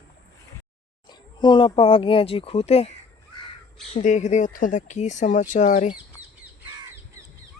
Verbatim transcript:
ਹੁਣ ਆਪਾਂ ਆ ਗਏ ਜੀ ਖੂਹ ਤੇ, ਦੇਖਦੇ ਉੱਥੋਂ ਦਾ ਕੀ ਸਮਾਚਾਰ ਹੈ।